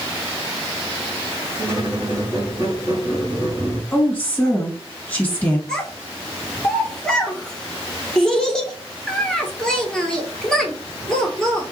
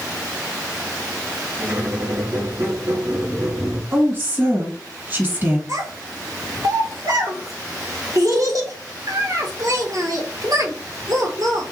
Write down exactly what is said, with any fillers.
Oh, sir, she stamped.